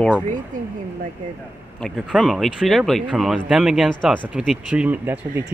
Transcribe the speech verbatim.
Horrible. Treating him like a like a criminal. They treat everybody criminal. It's them against us. That's what they treat. That's what they teach.